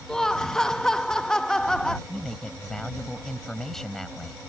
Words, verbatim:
You may get valuable information that way.